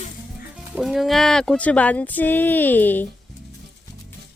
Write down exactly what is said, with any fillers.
몽룡아, 고추 많지?